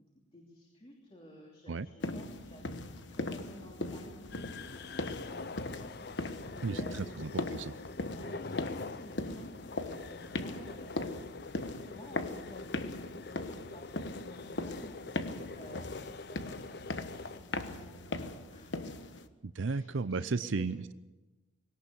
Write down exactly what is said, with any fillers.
des disputes, heu, je Ouais. je pense que j'avais besoin d'en parler. Oui, c'est très, très important ça. Ouais, c'est ça. Ouais, heu, effectivement, en fait, heu, c'est c'est quelque chose qui va pas forcément, heu, s'exprimer, heu, de façon, heu, D'accord, bah, ça c'est s